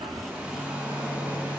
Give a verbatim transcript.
(no speech)